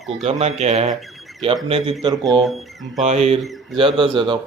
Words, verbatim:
आपको करना क्या है कि अपने तितर को बाहर ज़्यादा से ज़्यादा